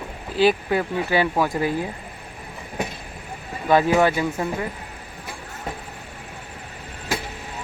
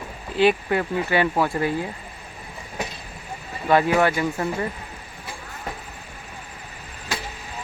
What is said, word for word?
एक पे अपनी ट्रेन पहुंच रही है गाजियाबाद जंक्शन पे।